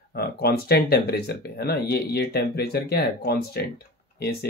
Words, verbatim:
Constant temperature पे, है ना। ये ये टेम्परेचर क्या है, कांस्टेंट, ए से